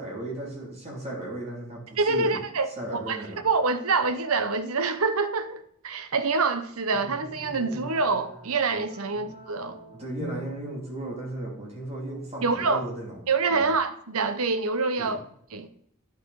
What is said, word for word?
百味，但是像赛百味，但是它不对对对对对对，赛百我我吃过，我知道，我记得了，我记得，还挺好吃的。他们是用的猪肉，越南人喜欢用猪肉。对，越南用用猪肉，但是我听说又放牛肉，牛肉很好吃的，对，牛肉要对。